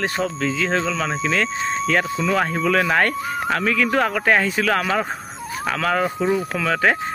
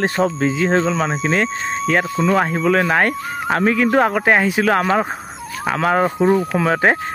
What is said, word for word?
সব বিজি হৈ গ'ল মানুহখিনি ইয়াত কোনো আহিবলৈ নাই আমি কিন্তু আগতে আহিছিলোঁ আমাৰ আমাৰ সৰু সময়তে